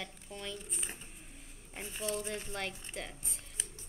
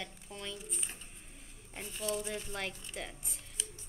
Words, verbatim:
points and fold it like that.